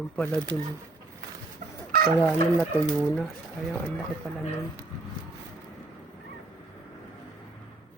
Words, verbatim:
Yung pala dun. Wala na, natuyo na. Sayang, ang laki pala nun.